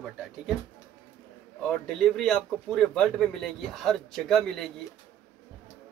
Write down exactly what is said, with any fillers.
दुपट्टा, ठीक है। और डिलीवरी आपको पूरे वर्ल्ड में मिलेगी, हर जगह मिलेगी।